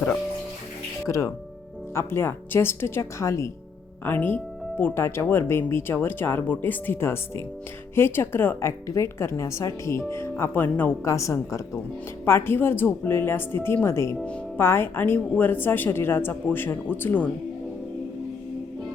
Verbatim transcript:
चक्र आपल्या चेस्टच्या खाली आणि पोटाच्या वर बेंबीच्या वर चार बोटे स्थित असते. हे चक्र ॲक्टिवेट करण्यासाठी आपण नौकासन करतो. पाठीवर झोपलेल्या स्थितीमध्ये पाय आणि वरचा शरीराचा पोर्शन उचलून